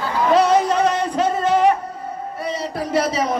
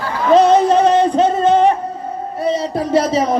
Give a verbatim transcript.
এই এই ছেড়ে রে এই একটা বিয়া দেব